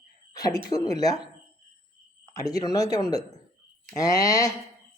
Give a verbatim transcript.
അടിക്കൊന്നുമില്ല. അടിച്ചിട്ടുണ്ടോ വെച്ചാൽ ഉണ്ട്. ഏ